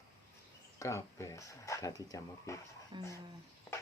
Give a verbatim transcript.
Kabeh dadi jam mobil. Hmm.